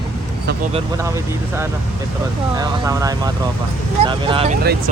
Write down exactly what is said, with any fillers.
Sa cover muna kami dito sa ano, Petrol. Ayun, kasama namin mga tropa. Dami namin rides.